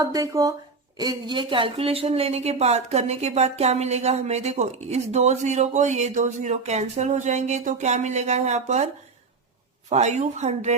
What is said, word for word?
अब देखो ये कैलकुलेशन लेने के बाद करने के बाद क्या मिलेगा हमें, देखो इस दो जीरो को ये दो जीरो कैंसिल हो जाएंगे तो क्या मिलेगा यहाँ पर फाइव हंड्रेड